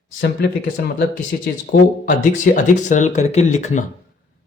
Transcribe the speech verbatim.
Simplification मतलब किसी चीज को अधिक से अधिक सरल करके लिखना।